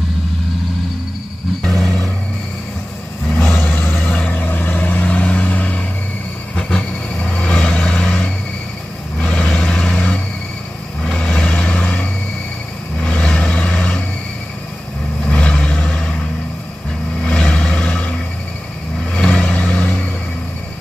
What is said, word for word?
(no speech)